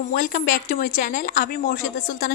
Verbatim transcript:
Welcome back to my channel. আমি মোর্শেদা সুলতানা